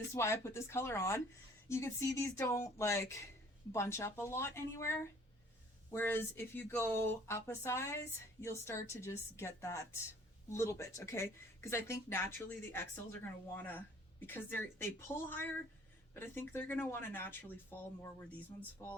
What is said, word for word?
This is why I put this color on. You can see these don't like bunch up a lot anywhere. Whereas if you go up a size, you'll start to just get that little bit, okay? Because I think naturally the X Ls are gonna wanna, because they're they pull higher, but I think they're gonna wanna naturally fall more where these ones fall.